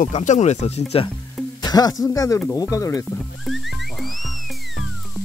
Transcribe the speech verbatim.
깜짝 놀랐어 진짜. 순간적으로 너무 깜짝 놀랐어.